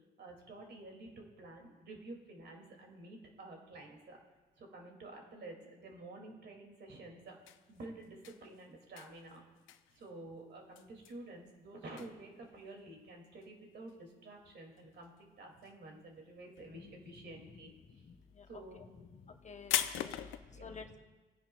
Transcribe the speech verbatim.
Uh, start early to plan, review finance, and meet uh, clients. Uh, so, coming to athletes, their morning training sessions uh, build discipline and stamina. So, uh, coming to students, those who wake up early can study without distractions and complete the assignments and revise effi- efficiently. Yeah, okay. So, Okay. So yeah. let's